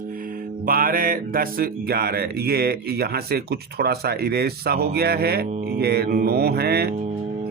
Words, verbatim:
बारह दस ग्यारह, ये यहाँ से कुछ थोड़ा सा इरेज सा हो गया है, ये नौ है,